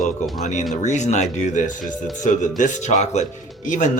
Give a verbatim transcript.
local honey, and the reason I do this is that so that this chocolate, even